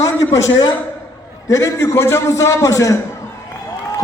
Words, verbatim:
Hangi paşaya? Dedim ki Koca Musa Paşa.